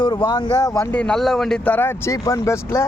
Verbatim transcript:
வாங்க, வண்டி நல்ல வண்டி தரேன், சீப் அண்ட் பெஸ்ட்டில்.